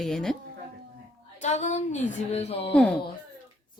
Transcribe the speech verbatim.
얘는? 작은 언니 집에서 어.